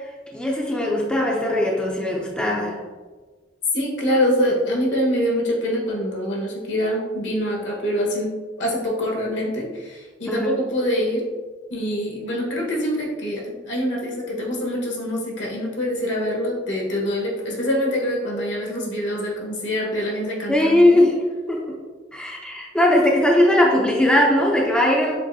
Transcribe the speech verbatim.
Y ese sí me gustaba, ese reggaetón sí me gustaba. Sí, claro, o sea, a mí también me dio mucha pena cuando, bueno, Shakira vino acá, pero hace, un- hace poco realmente, y tampoco Ajá. pude ir. Y bueno, creo que siempre que hay un artista que te gusta mucho su música y no puedes ir a verlo, te, te duele, especialmente creo que cuando ya ves los videos del concierto y la gente cantando. Sí. No, desde que está haciendo la publicidad, ¿no? De que va a ir